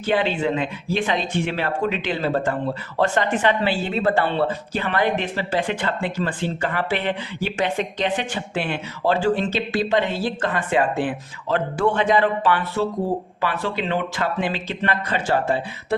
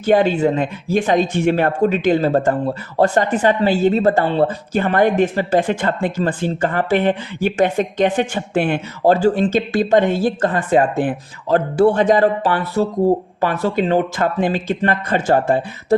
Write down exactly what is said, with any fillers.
क्या रीज़न है, ये सारी चीज़ें मैं आपको डिटेल में बताऊंगा। और साथ ही साथ मैं ये भी बताऊंगा कि हमारे देश में पैसे छापने की मशीन कहाँ पे है, ये पैसे कैसे छपते हैं और जो इनके पेपर है ये कहाँ से आते हैं, और दो हज़ार और पाँच सौ को पाँच सौ के नोट छापने में कितना खर्च आता है। तो